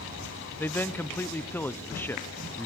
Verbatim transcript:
They then completely pillaged the ship,